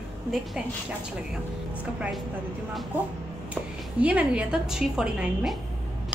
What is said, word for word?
देखते हैं क्या अच्छा लगेगा। इसका प्राइस बता देती हूँ मैं आपको। ये मैंने लिया था थ्री फोर्टी नाइन में